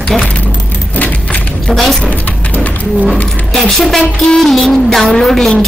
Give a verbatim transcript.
तो guys texture pack की link download link